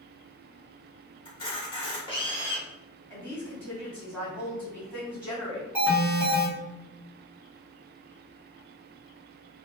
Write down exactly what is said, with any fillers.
And these contingencies I hold to be things generated